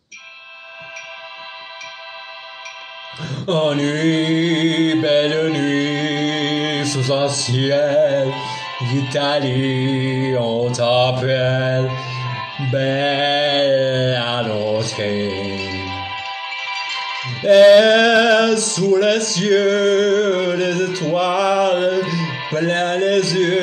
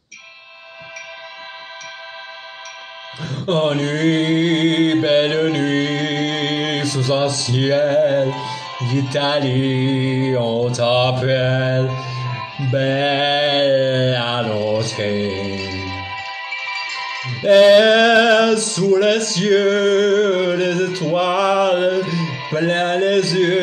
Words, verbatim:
Oh nuit, belle nuit, sous un ciel d'Italie, on t'appelle Bella Notte. Et sous les cieux, les étoiles, plein les yeux.